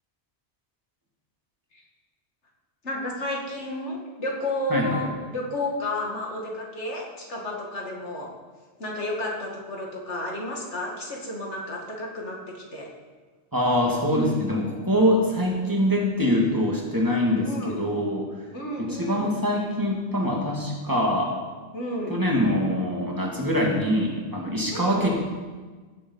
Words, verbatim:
なんか最近旅行はい。の、旅行か、まあお出かけ近場とかでも、なんか良かったところとかありますか？季節もなんか暖かくなってきて。ああ、そうですね。でも、ここ最近でっていうとしてないんですけうん。ど、うん一番うん。最近行ったのは確か、うん。去年の夏ぐらいに、あの、石川県うん。